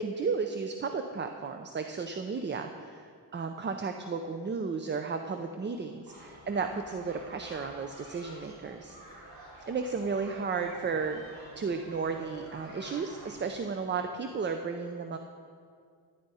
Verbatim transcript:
Can do is use public platforms like social media, um, contact local news, or have public meetings. And that puts a little bit of pressure on those decision makers. It makes them really hard for to ignore the um, issues, especially when a lot of people are bringing them up.